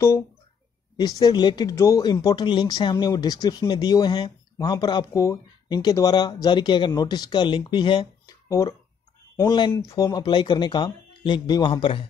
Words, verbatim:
तो इससे रिलेटेड जो इम्पोर्टेंट लिंक्स हैं हमने वो डिस्क्रिप्शन में दिए हुए हैं, वहाँ पर आपको इनके द्वारा जारी किया गया नोटिस का लिंक भी है और ऑनलाइन फॉर्म अप्लाई करने का लिंक भी वहाँ पर है।